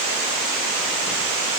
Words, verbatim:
(no speech)